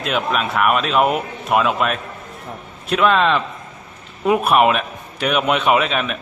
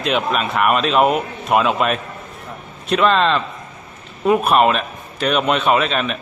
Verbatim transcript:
เจอกับหลังขาวมาที่เขาถอนออกไปคิดว่าลูกเข่าเนี่ยเจอกับมวยเข่าด้วยกันเนี่ย